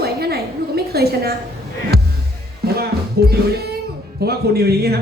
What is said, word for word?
สวยแค่ไหนลูกก็ไม่เคยชนะเพราะว่าครูนิวเพราะว่าครูนิวอย่างนี้ครับ